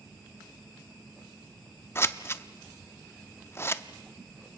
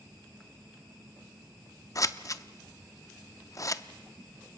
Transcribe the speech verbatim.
(no speech)